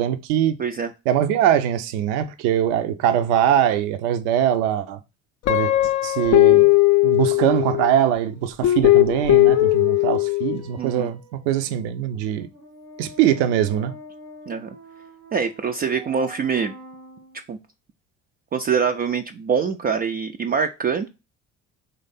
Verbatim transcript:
lembro que Pois é. é uma viagem, assim, né? Porque o, aí o cara vai atrás dela, por esse, buscando encontrar ela, ele busca a filha também, né? Tem que encontrar os filhos, uma coisa, Uhum. uma coisa assim, bem de espírita mesmo, né? Aham. É, e pra você ver como é um filme, tipo, consideravelmente bom, cara, e, e marcante,